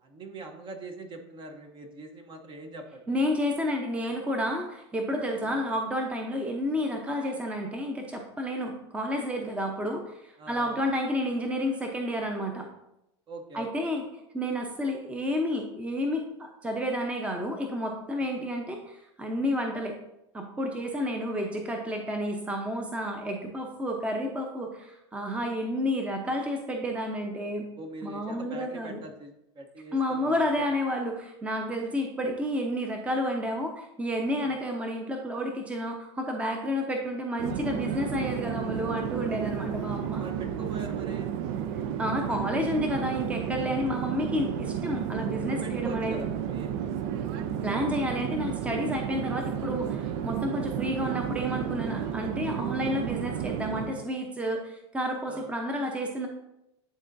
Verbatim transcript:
అన్నీ మీ అమ్మగారు చేసినయి చెప్తున్నారండి. మీరు చేసినయి మాత్రం ఏం చెప్పట్లేదు. నేను చేశానండి. నేను కూడా ఎప్పుడో తెలుసా? లాక్‌డౌన్ టైంలో ఎన్ని రకాలు చేశానంటే ఇంక చెప్పలేను. కాలేజ్ లేదు కదా! అప్పుడు. ఆ! ఆ లాక్‌డౌన్ టైంకి నేను ఇంజినీరింగ్ సెకండ్ ఇయర్ అనమాట. ఓకే. అయితే ఓకే. నేనస్సలు ఏమి, ఏమి చదివేదాన్నే గాదు. ఇక మొత్తం ఏంటి అంటే అన్నీ వంటలే. అప్పుడు చేశా నేను వెజ్ కట్లెట్ అని, samosa, egg puff, curry puff ఆహా! ఎన్ని రకాలు చేసి పెట్టేదాన్నంటే అబ్బో! మీరు మీ చేత మామూలుగా ప్యాక్‌లు కాదు. పెట్టాల్సి మా అమ్మ గూడా అదే పెట్టించేసుకునేవాళ్ళు. అనేవాళ్ళు. నాకు తెలిసి ఇప్పటికి ఎన్ని రకాలు వండావో, ఇయన్నీ గనక మన ఇంట్లో క్లౌడ్ కిచెనో, ఒక బేకరీనో పెట్టుంటే మంచిగా బిజినెస్ అయ్యేది గదమ్ములు అంటూ ఉండేదనమాట మా అమ్మ. మరి పెట్టుకోపోయారు మరి? ఆ! కాలేజ్ ఉంది కదా! ఇంకెక్కడిలే అని మా మమ్మీకి ఇష్టం అలా బిజినెస్ చేయడం పెట్టుకోవచ్చు అనేది. కదా మరి. ప్లాన్ చేయాలి అంటే నాకు స్టడీస్ అయిపోయిన తర్వాత ఇప్పుడు మొత్తం కొంచెం ఫ్రీగా ఉన్నప్పుడు ఏమనుకున్నాను అంటే ఆన్‌లైన్‌లో బిజినెస్ చేద్దాం. అంటే స్వీట్స్, కారపూస ఇప్పుడు అందరూ అలా చేస్తున్నారు.